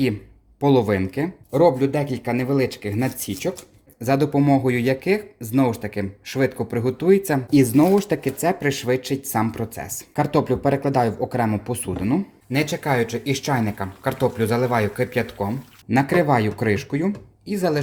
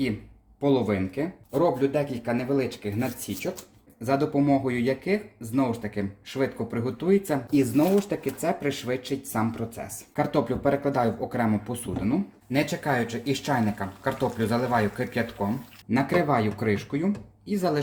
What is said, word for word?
і половинки. Роблю декілька невеличких надсічок, за допомогою яких, знову ж таки, швидко приготується. І знову ж таки це пришвидшить сам процес. Картоплю перекладаю в окрему посудину. Не чекаючи із чайника, картоплю заливаю кип'ятком, накриваю кришкою і залишаю.